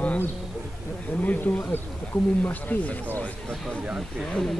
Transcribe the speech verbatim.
È, molto, è come un mastino.